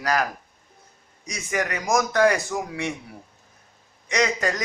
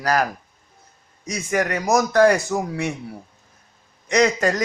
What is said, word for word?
final y se remonta a Jesús mismo. Esta es